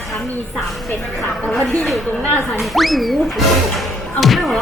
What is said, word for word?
มีสามเป็ดค่ะแต่ว่าที่อยู่ตรงหน้าฉันคือหมูเอาไม่หรอ